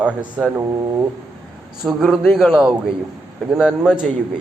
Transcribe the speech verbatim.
അഹ്സനൂ സുകൃതികളാവുകയും അല്ലെങ്കിൽ നന്മ ചെയ്യുകയും